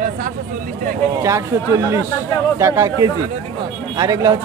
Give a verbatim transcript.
চারশো চল্লিশ টাকা কেজি। আর এগুলো